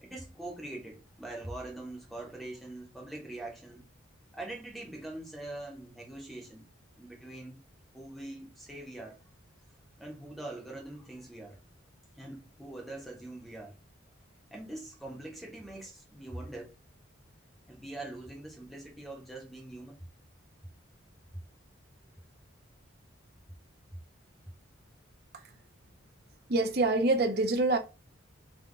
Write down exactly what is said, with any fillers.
It is co created by algorithms, corporations, public reaction. Identity becomes a negotiation between who we say we are and who the algorithm thinks we are and who others assume we are. And this complexity makes me wonder if we are losing the simplicity of just being human. Yes, the idea that digital